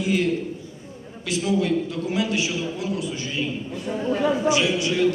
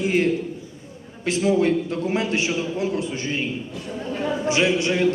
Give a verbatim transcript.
І письмові документи щодо конкурсу журі. Вже, вже